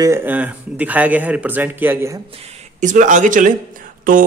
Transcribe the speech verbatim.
दिखाया गया है, रिप्रेजेंट किया गया है। इस पर आगे चले तो